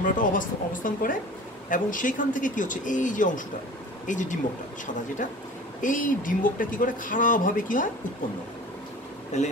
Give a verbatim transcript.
ওটা অবস্থান অবস্থান করে এবং সেইখান থেকে কি হচ্ছে এই যে অংশটা, এই যে ডিম্বকটা সাদা যেটা, এই ডিম্বকটা কি করে খাড়াভাবে কি হয় উৎপন্ন হয়।